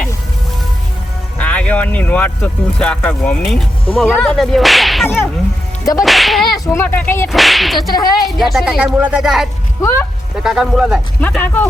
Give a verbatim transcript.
આગેવાનની not તો તું છે આખા ગામની. તુમો વળતા ને બે વળતા. જબરદસ્ત હે સોમા કાકા એ ઠાકી જચર હે. જા કાકા બોલાતા જા હે. હો તો કાકા બોલાતા. માં કાકો